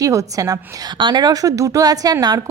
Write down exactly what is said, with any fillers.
মিষ্টি হচ্ছে না। আনারসও দুটো আছে আর নারকোল